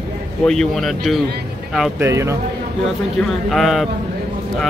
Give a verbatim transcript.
what you want to do out there, you know. Yeah, thank you, man. Uh,